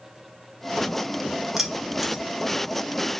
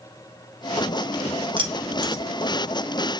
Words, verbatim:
(no speech)